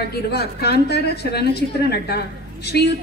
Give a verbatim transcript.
ಆಗಿರುವ ಕಾಂತಾರ ಚಲನಚಿತ್ರ ನಟ ಶ್ರೀಯುತ